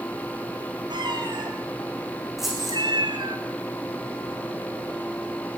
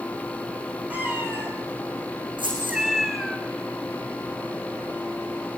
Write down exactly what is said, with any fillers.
(no speech)